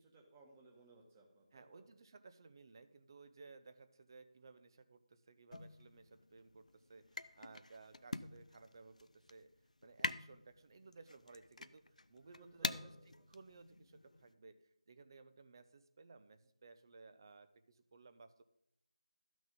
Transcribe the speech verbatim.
কিছুটা কম বলে মনে হচ্ছে আপনার, তাই হ্যাঁ, তো? ঐতিহ্যের সাথে আসলে মিল নাই। কিন্তু ওই যে দেখাচ্ছে যে কিভাবে নেশা করতেছে, কিভাবে আসলে মেয়ের সাথে প্রেম করতেছে, আ কা কার সাথে খারাপ ব্যবহার করতেছে, মানে অ্যাকশন-ট্যাকশন এগুলো দিয়ে আসলে ভরাইছে। কিন্তু মুভির মধ্যে যে একটা শিক্ষণীয় যে কিছু একটা থাকবে, যেখান থেকে আমি একটা মেসেজ পেলাম, মেসেজ পেয়ে আসলে আ একটা কিছু করলাম বাস্তব